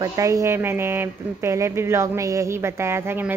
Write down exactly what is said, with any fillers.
पता ही है, मैंने पहले भी व्लॉग में यही बताया था कि मैं